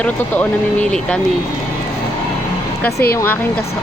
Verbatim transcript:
Pero totoo, namimili kami. Kasi yung aking kas